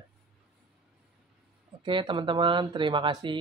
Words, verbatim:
Oke teman-teman, terima kasih.